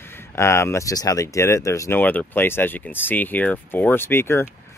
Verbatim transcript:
Um, that's just how they did it. There's no other place, as you can see here, for a speaker.